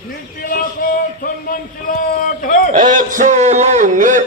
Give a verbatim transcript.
নীতি সম্মান ছিল একশো